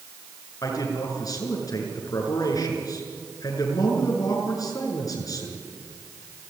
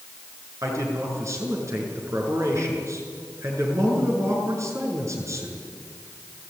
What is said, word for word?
I did not facilitate the preparations, and a moment of awkward silence ensued.